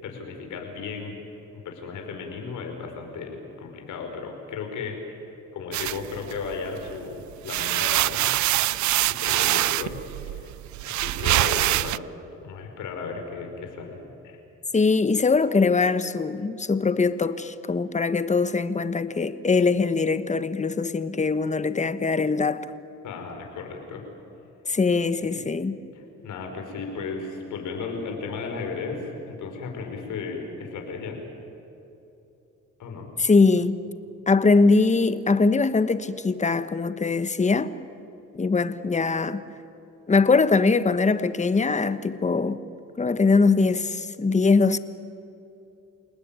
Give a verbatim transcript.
personificar bien un personaje femenino es bastante complicado, pero creo que, como digo, creo que vaya la vamos a esperar a ver qué, qué sale. Sí, y seguro que le va a dar su, su propio toque, como para que todos se den cuenta que él es el director, incluso sin que uno le tenga que dar el dato. Ah, correcto. Sí, sí, sí. Nada, pues sí, pues volviendo al, al tema del ajedrez, entonces aprendiste estrategia, ¿o no? Sí, aprendí, aprendí bastante chiquita, como te decía. Y bueno, ya me acuerdo también que cuando era pequeña, tipo, creo que tenía unos diez diez doce